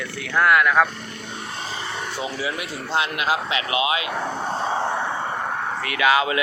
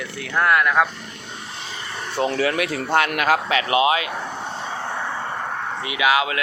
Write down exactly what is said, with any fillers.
สี่ห้านะครับส่งเดือนไม่ถึงพันนะครับแปดร้อยฟรีดาวไปเลย